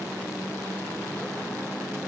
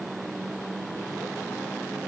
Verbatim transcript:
(no speech)